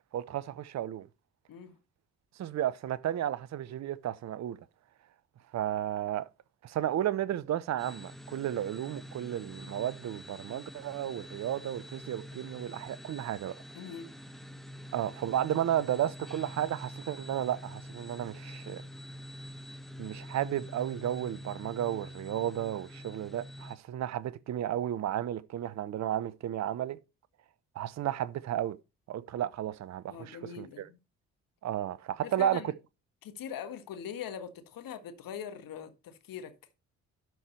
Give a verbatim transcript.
فقلت خلاص اخش علوم. بس بيبقى في سنه تانية على حسب الجي بي اي بتاع سنه اولى. ف في سنه اولى بندرس دراسه عامه كل العلوم وكل المواد والبرمجه والرياضه والفيزياء والكيمياء والاحياء كل حاجه بقى. اه فبعد ما انا درست كل حاجه حسيت ان انا لا حسيت ان انا مش مش حابب قوي جو البرمجه والرياضه والشغل ده. حسيت ان انا حبيت الكيمياء قوي ومعامل الكيمياء، احنا عندنا معامل كيمياء عملي، حسيت ان انا حبيتها قوي. قلت لا خلاص انا هبقى اه اخش قسم جميل ده. كده. اه هي فحتى لا انا فعلا كنت كتير قوي الكلية لما بتدخلها بتغير تفكيرك.